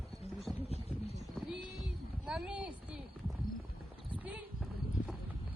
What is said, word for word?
Стій! На місці! Стій!